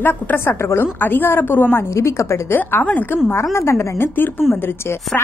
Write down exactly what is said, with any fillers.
எல்லா குற்றச்சாட்டுகளும் அதிகாரப்பூர்வமா நிரூபிக்கப்படுது. அவனுக்கு மரண தண்டனைன்னு தீர்ப்பும் வந்துருச்சு.